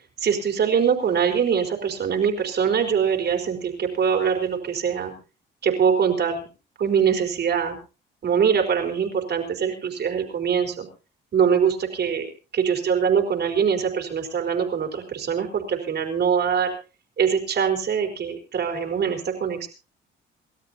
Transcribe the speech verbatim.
Si estoy saliendo con alguien y esa persona es mi persona, yo debería sentir que puedo hablar de lo que sea, que puedo contar, pues, mi necesidad. Como mira, para mí es importante ser exclusiva desde el comienzo. No me gusta que, que yo esté hablando con alguien y esa persona esté hablando con otras personas porque al final no va a dar ese chance de que trabajemos en esta conexión.